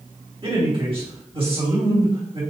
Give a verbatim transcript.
In any case, the saloon that